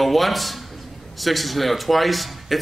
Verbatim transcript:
Once, six is going to go twice. It's